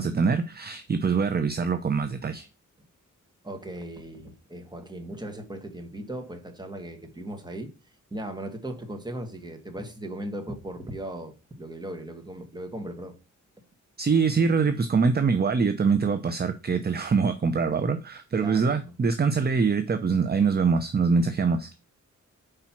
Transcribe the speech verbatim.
de tener y pues voy a revisarlo con más detalle. Ok, eh, Joaquín, muchas gracias por este tiempito, por esta charla que, que tuvimos ahí. Y nada, me anoté todos tus consejos, así que te parece si te comento después por privado lo que logre, lo que, lo que compre, perdón. Sí, sí, Rodri, pues coméntame igual y yo también te voy a pasar qué teléfono voy a comprar, va, bro. Pero claro, pues va, descánsale y ahorita pues ahí nos vemos, nos mensajeamos.